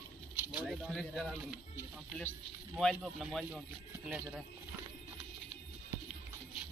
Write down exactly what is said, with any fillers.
Mobile दो अपना, mobile दो फ्लैश रहा है।